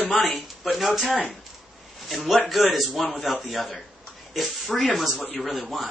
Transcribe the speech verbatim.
money, but no time. And what good is one without the other? If freedom is what you really want,